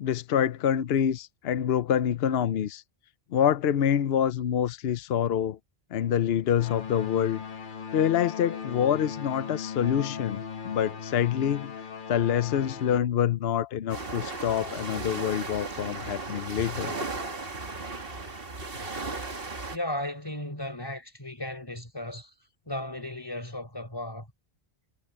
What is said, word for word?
destroyed countries, and broken economies. What remained was mostly sorrow, and the leaders of the world realized that war is not a solution. But sadly, the lessons learned were not enough to stop another world war from happening later. Yeah, I think the next we can discuss the middle years of the war.